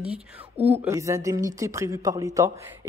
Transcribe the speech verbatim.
ou les indemnités prévues par l'État.